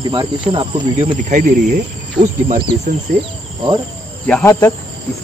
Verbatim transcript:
demarcation आपको video में दिखाई दे रही है, उस डिमार्केशन से और जहाँ तक